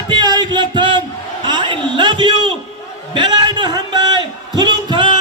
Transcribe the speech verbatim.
ते ऐकलं थांब आय लव्ह यू बेलाय मोहम्मद खुलून